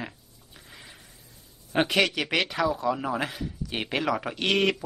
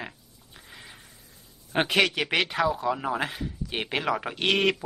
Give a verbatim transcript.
โอเคเจเป็นเท่าขอนอนะเจเป็นหลอดต่ออี